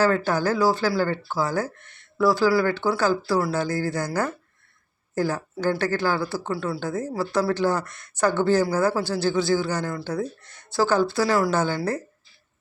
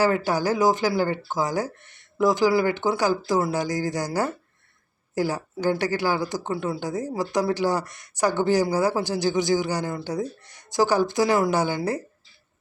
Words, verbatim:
పెట్టాలి, లో ఫ్లేమ్లో పెట్టుకోవాలి. లో ఫ్లేమ్లో పెట్టుకొని కలుపుతూ ఉండాలి. ఈ విధంగా ఇలా గంటకి ఇట్లా అతుక్కుంటూ ఉంటుంది. మొత్తం ఇట్లా సగ్గు బియ్యం కదా, కొంచెం జిగురు జిగురుగానే ఉంటుంది. సో కలుపుతూనే ఉండాలండి.